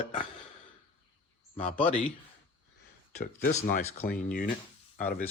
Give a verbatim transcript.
my buddy took this nice clean unit out of his